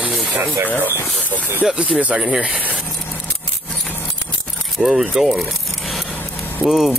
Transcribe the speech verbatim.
Yep, just give me a second here. Where are we going? We'll